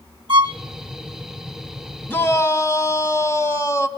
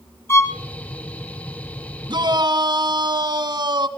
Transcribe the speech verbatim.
Gol!